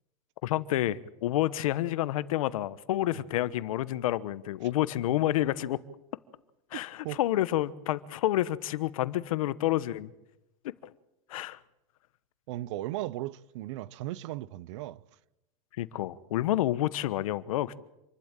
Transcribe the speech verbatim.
고삼 때 오버워치 한 시간 할 때마다 서울에서 대학이 멀어진다라고 했는데 오버워치 너무 많이 해가지고 어, 서울에서 바- 서울에서 지구 반대편으로 떨어진. 어, 그러니까 얼마나 멀어졌으면 우리랑 자는 시간도 반대야. 그니까 얼마나 오버워치를 많이 한 거야?